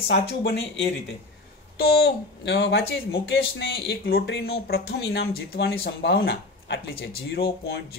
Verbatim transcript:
સાચું બને એ રીતે. તો વાંચીએ, મુકેશને એક લોટરીનો પ્રથમ ઇનામ જીતવાની સંભાવના આટલી છે, ઝીરો પોઈન્ટ